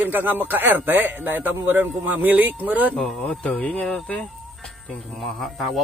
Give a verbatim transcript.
Kang ka R T da eta meureun kumaha milik meureun. Oh, teuing eta teh. Ting kumaha tawa